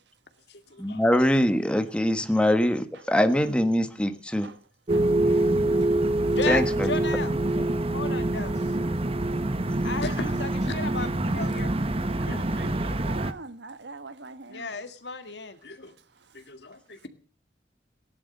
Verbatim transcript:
Marie, okay, it's Marie. I made a mistake too. Thanks for the Jonah, hold on, no. I heard you was talking shit about me earlier. Hold on, I gotta wash my hands. Yeah, it's funny, ain't it?